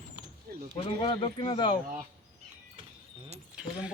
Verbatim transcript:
প্রথম করা দক্ষিণা দাও। প্রথম